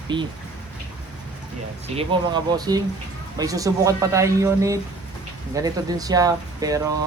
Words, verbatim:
P. Yan. Sige po mga bossing. May susubukan pa tayong unit. Ganito din siya pero